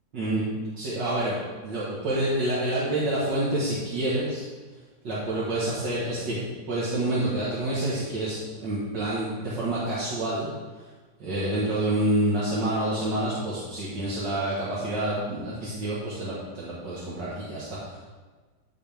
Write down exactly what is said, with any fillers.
Mm, sí, a ver, lo, puede, el, el upgrade de la fuente, si quieres, la, pu- lo puedes hacer, es decir, puedes de momento quedarte con esa y si quieres, en plan, de forma casual, eh, dentro de una semana o dos semanas, pues si tienes la capacidad adquisitiva, pues te la, te la puedes comprar y ya está.